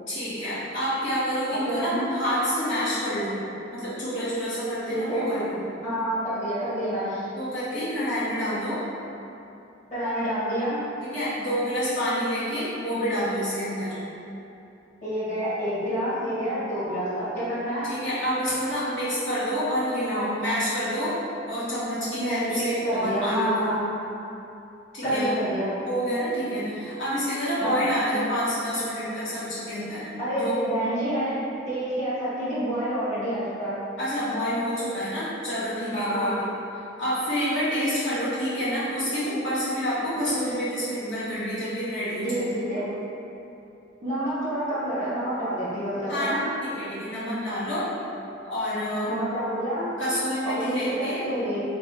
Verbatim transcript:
ठीक है, अब क्या करो, इनको ना हेलो। हाथ से मैश कर लो, मतलब चूरा चूरा सा करते हैं ना ठीक वो है। कर लो। हाँ हाँ, कर दिया कर दिया मैश। वो करके कढ़ाई में डाल दो। कढ़ाई में डाल दिया। ठीक है, दो गिलास पानी लेके वो भी डाल दो इसके अंदर। ये गया एक गिलास, ये गया दो गिलास, अब क्या करना है? ठीक है, अब इसको ना मिक्स कर दो और हिलाओ, मैश कर दो और चम्मच की हेल्प से मिक्स कर और दिया, आलू हाँ को। हाँ। ठीक कर है, दिया कर दिया। हो गया ना, ठीक है। अब इसके अंदर ना हाँ। बॉईल आनी है पाँच से दस मिनट तक सब्जी के अंदर। अरे दो, बहन जी, मैंने तेज गैस रखी थी, बॉईल ऑलरेडी आ चुका है। अच्छा बॉईल हो चुका है ना, चलो ठीक है कोई हाँ। नहीं। अब फिर एक बार टेस्ट कर लो, ठीक है ना, उसके ऊपर से फिर आपको कसूरी मेथी स्प्रिंकल करनी है जब ये रेडी हो ठीक है जाएगी। ठीक है। नमक थोड़ा कम लग रहा है, नमक डाल देती हूँ एक हाँ चम्मच। ठीक है ठीक है, नमक डाल लो। और अ, नमक डाल दिया। कसूरी और मेथी इसे लेके, मिक्स करेंगे।